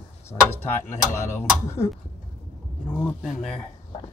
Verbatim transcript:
So I just tighten the hell out of them. Get them up in there.